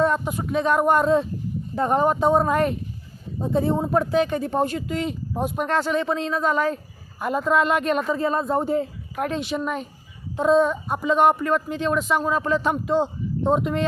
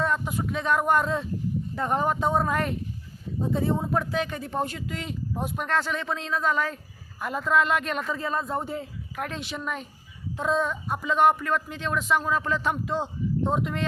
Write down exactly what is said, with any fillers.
आता सुटले गार वारं, ढगाळ वातावरण आहे. कधी ऊन पडतंय, कधी पाऊस येतोय. पाऊस पण काय असेल हे पण येणं झालाय. आला तर आला, गेला तर गेला, जाऊ दे, काय टेन्शन नाही. तर आपलं गाव आपली बातमी तेवढं सांगून आपलं थांबतो. तर तुम्ही